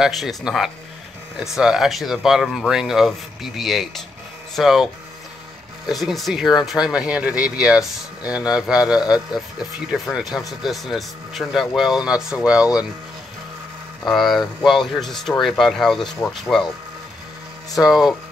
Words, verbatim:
Actually, it's not. It's uh, actually the bottom ring of B B eight. So, as you can see here, I'm trying my hand at A B S, and I've had a, a, a few different attempts at this, and it's turned out well, not so well, and, uh, well, here's a story about how this works well. So,